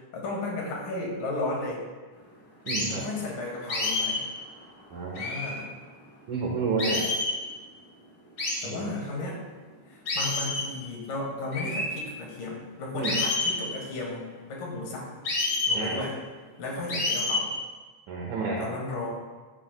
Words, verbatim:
เราต้องตั้งกระทะให้ร้อนๆเลยแล้วให้ใส่ใบกะเพราลงไปนี่ผมก็รู้เนี่ยแต่ว่าคราวนี้บางบางทีเราเราไม่ได้ใส่พริกกับกระเทียมเราควรจะผัดพริกกับกระเทียมแล้วก็หมูสับลงไปด้วยแล้วค่อยใส่กะเพราทำไมตอนนั้นร้อน